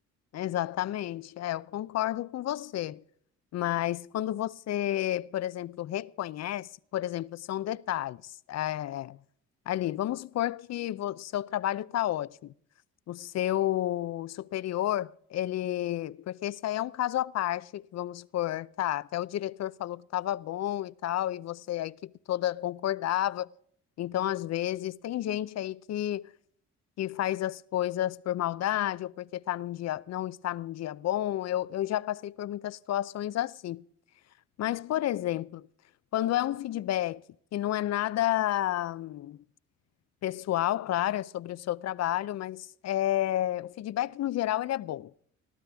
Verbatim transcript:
Exatamente. É, eu concordo com você. Mas quando você, por exemplo, reconhece, por exemplo, são detalhes. É, ali, vamos supor que o seu trabalho está ótimo. O seu superior, ele. Porque esse aí é um caso à parte, que vamos supor, tá, até o diretor falou que estava bom e tal, e você, a equipe toda concordava. Então, às vezes, tem gente aí que que faz as coisas por maldade ou porque tá num dia, não está num dia bom. Eu, eu já passei por muitas situações assim. Mas, por exemplo, quando é um feedback que não é nada hum, pessoal, claro, é sobre o seu trabalho, mas é, o feedback no geral ele é bom.